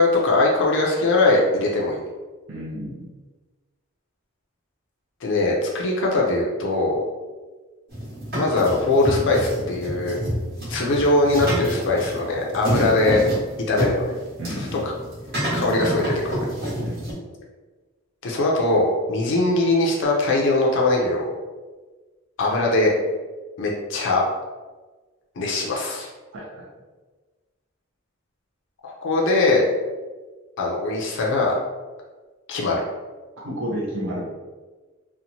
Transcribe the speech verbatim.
とか合い香りが好きなら入れてもいい。うん。でね、作り方で言うと、まずあのホールスパイスっていう粒状になってるスパイスをね、油で炒めるのね。とか香りがすごい出てくる。で、その後、みじん切りにした大量の玉ねぎを油でめっちゃ熱します。はいはい、ここで、あの、美味しさが決まる。ここで決まる。